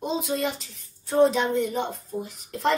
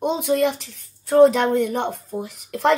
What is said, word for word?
Also, you have to throw down with a lot of force. If I